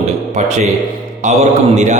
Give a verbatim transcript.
പക്ഷേ അവർക്കും നിരാ